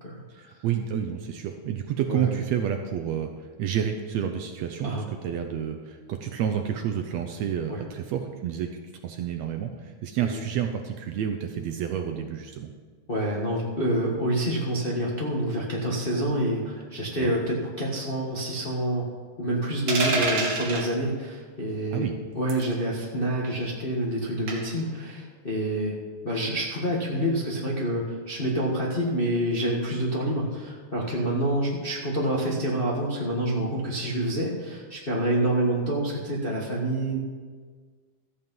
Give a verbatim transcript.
Oui, ah oui, non, c'est sûr. Et du coup, toi, comment tu Ouais. fais, voilà, pour, heu, gérer ce genre de situation? Parce que tu as l'air de quand tu te lances dans quelque chose, de te lancer, heu, bah, Ouais. très fort. Tu me disais que tu te renseignais énormément. Est-ce qu'il y a un Mmh mh. sujet en particulier où tu as fait des erreurs au début, justement? Ouais, non, heu, au lycée, j'ai commencé à lire tôt, donc vers quatorze seize ans et j'achetais, heu, peut-être pour quatre cents six cents ou même plus de livres, heu, les premières années Ah et oui, ouais, j'allais à Fnac, j'achetais même des trucs de médecine et bah, je je pouvais accumuler parce que c'est vrai que je mettais en pratique, mais j'avais plus de temps libre. Alors que maintenant, je je suis content d'avoir fait cette erreur avant parce que maintenant je me rends compte que si je le faisais, je perdrais énormément de temps parce que tu sais, tu as la famille,